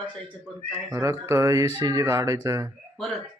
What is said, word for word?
रक्त एसीजी काढायचं परत